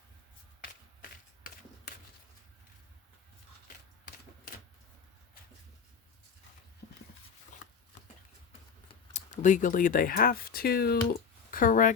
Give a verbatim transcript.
Legally, they have to correct